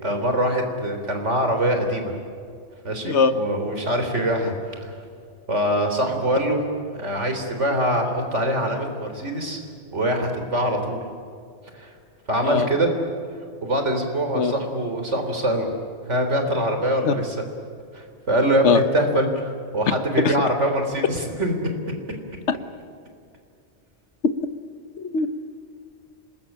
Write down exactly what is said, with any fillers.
آه، مرة واحد كان معاه عربية قديمة ماشي اه و- ومش عارف يبيعها، فصاحبه قال له آه، عايز تبيعها حط عليها علامة مرسيدس وهي هتتباع على طول. فعمل اه كده، وبعد اسبوع اه صاحبه صاحبه سأله ها بعت العربية ولا لسه؟ فقال له يا ابني اه انت هو حد بيبيع عربية مرسيدس؟